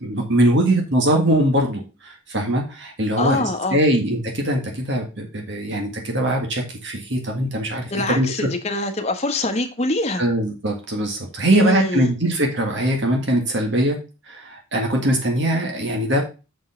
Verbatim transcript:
م من وجهة نظرهم برضه، فاهمة؟ اللي هو آه، آه. إزاي أنت كده أنت كده ب ب ب يعني أنت كده بقى بتشكِّك في إيه، طَب أنت مش عارف إيه، طَب بالعكس دي كانت هتبقى فرصة ليك وليها. بالضبط، بالضبط. هي بقى إمم. كانت دي الفكرة بقى، هي كمان كانت سلبية، أنا كنت مستنيها يعني ده